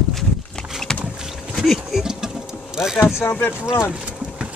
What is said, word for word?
Let that son bitch run.